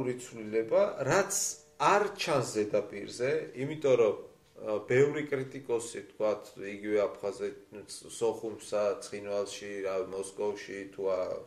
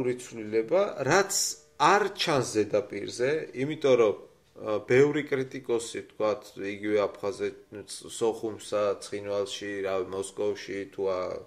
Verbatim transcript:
ცვლილება, რაც არ ჩანს ზედაპირზე, იმიტომ რომ ბევრი კრიტიკოსი, თქვათ, იგივე აფხაზეთ, სოხუმსა, ცხინვალში, რა, მოსკოვში თუ